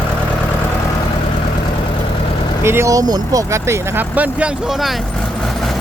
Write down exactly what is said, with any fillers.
วิดีโอหมุนปกตินะครับเบิ้ลเครื่องโชว์หน่อย